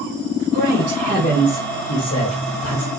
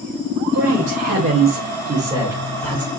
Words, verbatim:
Great heavens, he said. That's